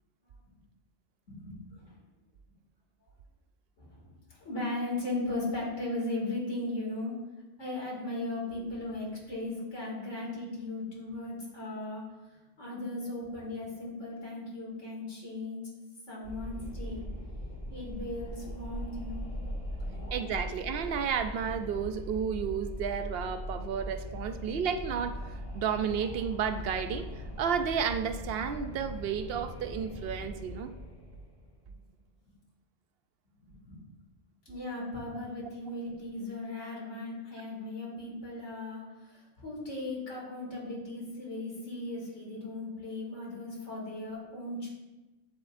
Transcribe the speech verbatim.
Balance and perspective is everything, you know. I admire people who express gra- gratitude towards uh, others openly. A simple thank you can change someone's day. It builds warmth, you know. Exactly, and I admire those who use their uh, power responsibly, like not dominating but guiding. Uh, they understand the weight of the influence, you know. Yeah, power with humility is a rare one. I admire people uh, who take accountability very seriously. They don't blame others for their own choice.